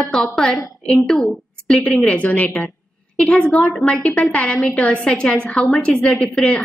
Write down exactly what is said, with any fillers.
copper into split ring resonator. It has got multiple parameters such as how much is the different